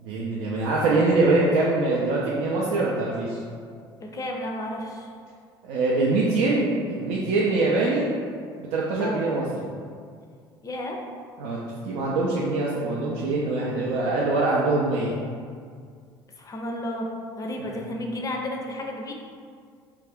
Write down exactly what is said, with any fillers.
ايه الدنيا عارفه ان الين الياباني بكام دلوقتي جنيه مصري ولا ما تعرفيش؟ بكام؟ لا معرفش. آه، ال مية ين، ال مية ين ياباني ب تلتاشر اه. جنيه مصري. ياه. اه شفتي، ما عندهمش جنيه اصلا، ما عندهمش ين واحد، هو اقل ورقه عندهم مية. سبحان الله، غريبة دي، احنا مية جنيه عندنا دي حاجة كبيرة.